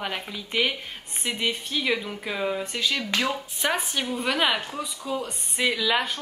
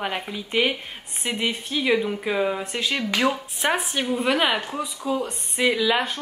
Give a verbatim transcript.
à la qualité. C'est des figues donc euh, séchées bio. Ça, si vous venez à Costco, c'est la chose